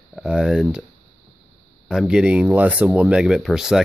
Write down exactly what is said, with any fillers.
and I'm getting less than one megabit per second.